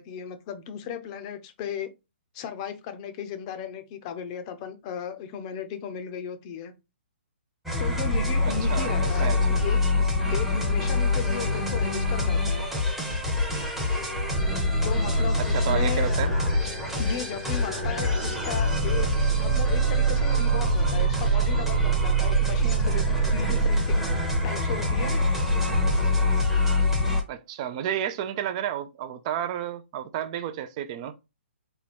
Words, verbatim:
ये मतलब दूसरे प्लैनेट्स पे सर्वाइव करने की, जिंदा रहने की काबिलियत अपन ह्यूमैनिटी को मिल गई होती है। तो जो निजी निजी रहता है एक मिशन के लिए उनको रजिस्टर करना है, तो मतलब अच्छा तो आगे क्या होता है? ये जब भी मरता है इसका मतलब एक तरीके से इन्वॉल्व होता है, इसका बॉडी डबल बन जाता है मशीन से टाइप से होती है। अच्छा मुझे ये सुन के लग रहा है अव- अवतार अवतार भी कुछ ऐसे थे ना।